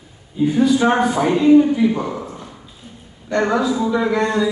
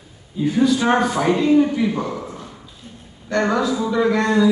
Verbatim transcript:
If you start fighting with people, that one scooter gang